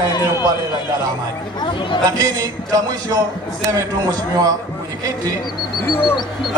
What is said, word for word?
eneo pale la idara ya maji. Lakini cha mwisho niseme tu Mheshimiwa Mwenyekiti,